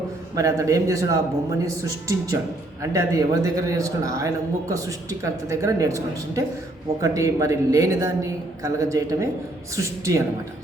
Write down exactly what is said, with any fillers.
మరి అతడు ఏం చేశాడు, ఆ బొమ్మని సృష్టించాడు. అంటే అది ఎవరి దగ్గర నేర్చుకున్నాడు, ఆయన ఇంకొక సృష్టికర్త దగ్గర నేర్చుకున్నాడు. అంటే ఒకటి మరి లేని దాన్ని కలగజేయటమే సృష్టి అన్నమాట.